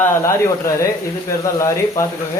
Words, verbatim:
Lorry ஓட்டுறாரு, இது பேர் தான் லாரி, பாத்துக்கோங்க.